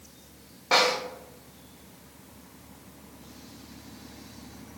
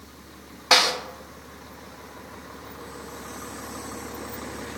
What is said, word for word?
(no speech)